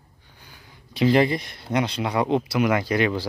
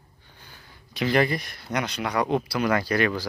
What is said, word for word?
Kimgaki yana shunaqa optimidan kerak bo'lsa